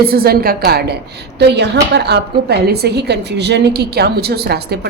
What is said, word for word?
Decision का card है। तो यहाँ पर आपको पहले से ही कंफ्यूजन है कि क्या मुझे उस रास्ते पर